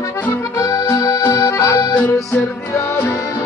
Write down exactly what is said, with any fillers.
عالدرس الرياضي